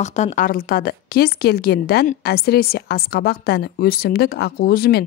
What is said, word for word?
арылтады. Кез келген дән, әсіресе асқабақ дәні өсімдік ақуызы мен